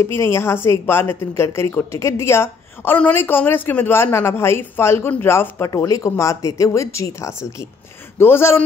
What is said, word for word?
BJP ने यहां से एक बार नितिन गडकरी को टिकट दिया और उन्होंने कांग्रेस के उम्मीदवार नाना भाई फाल्गुन राव पटोले को मात देते हुए जीत हासिल की। दो हज़ार